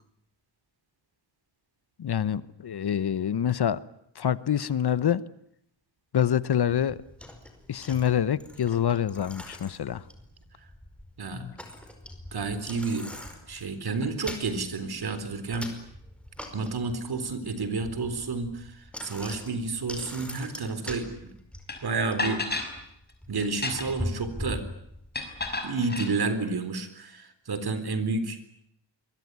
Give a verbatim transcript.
Yani e, mesela farklı isimlerde gazetelere isim vererek yazılar yazarmış mesela. Ya gayet iyi bir şey. Kendini çok geliştirmiş ya Atatürk. Hem matematik olsun, edebiyat olsun, savaş bilgisi olsun, her tarafta bayağı bir gelişim sağlamış. Çok da iyi diller biliyormuş. Zaten en büyük